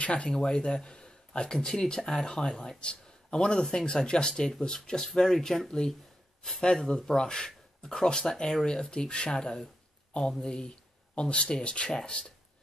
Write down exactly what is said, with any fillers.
chatting away there, I've continued to add highlights. And one of the things I just did was just very gently feather the brush across that area of deep shadow on the on the steer's chest.